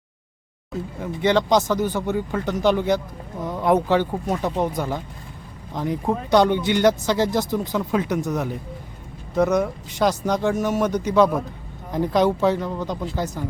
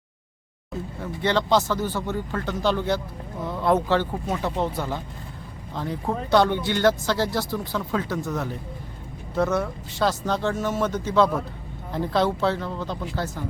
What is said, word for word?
गेल्या पाच सहा दिवसापूर्वी फलटण तालुक्यात अवकाळी खूप मोठा पाऊस झाला आणि खूप तालुक जिल्ह्यात सगळ्यात जास्त नुकसान फलटणचं झालं आहे. तर शासनाकडनं मदतीबाबत आणि काय उपाययोजनाबाबत आपण काय सांगा?